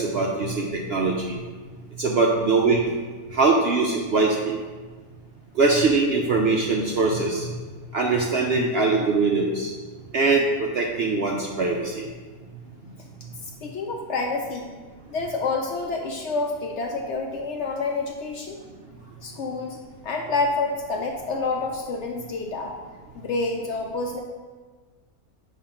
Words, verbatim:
about using technology. It's about knowing how to use it wisely, questioning information sources, understanding algorithms, and protecting one's privacy. Speaking of privacy, there is also the issue of data security in online education. Schools and platforms collects a lot of students' data, grades or personal